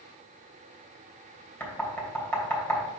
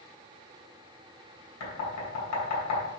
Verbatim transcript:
(no speech)